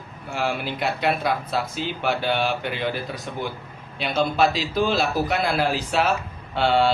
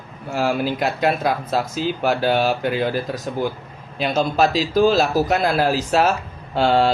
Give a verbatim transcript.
uh, meningkatkan transaksi pada periode tersebut. Yang keempat itu lakukan analisa uh,